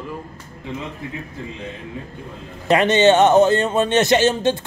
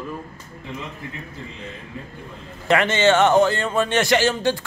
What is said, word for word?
دلوقتي جبت النت ولا لا؟ يعني من يشاء يمددكم